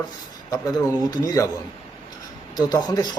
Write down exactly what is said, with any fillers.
আপনাদের অনুমতি নিয়ে যাব আমি। তো তখন যে